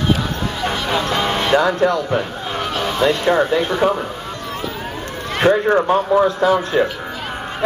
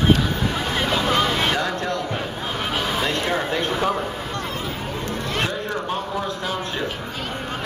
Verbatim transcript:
Don Talpin. Nice car. Thanks for coming. Treasurer of Mount Morris Township.